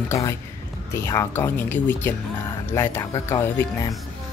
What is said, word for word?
coi thì họ có những cái quy trình lai tạo cá coi ở Việt Nam.